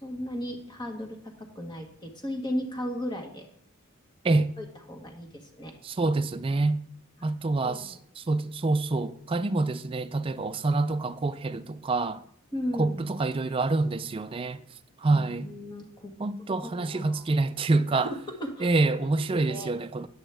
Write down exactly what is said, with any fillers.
そんなにハードル高くないって、ついでに買うぐらいでえ買っとえ、いた方がいいですね。そうですね。あとは、そそそう、そうそう。他にもですね、例えばお皿とかコッヘルとか、う。うコップん。とかいろいろあるんですよね。はうい。ん、コッ本当プか。話が尽きないっていうか、ええ、面白いですよね。この